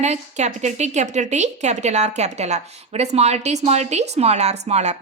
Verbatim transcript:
Capital T capital T capital R capital R. ഇവിടെ small T small T small are small R.